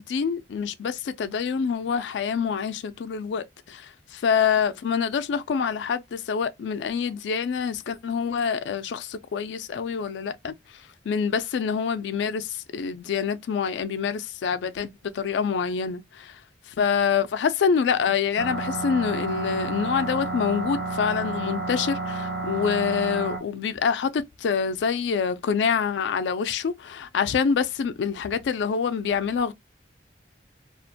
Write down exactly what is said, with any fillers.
الدين مش بس تدين، هو حياة معاشة طول الوقت. ف... فما نقدرش نحكم على حد سواء من أي ديانة إذا كان هو شخص كويس قوي ولا لأ، من بس إن هو بيمارس ديانات معينة، بيمارس عبادات بطريقة معينة. ف... فحاسة إنه لأ، يعني أنا بحس إنه ال- النوع دوت موجود فعلا ومنتشر، و... وبيبقى حاطط زي قناع على وشه عشان بس الحاجات اللي هو بيعملها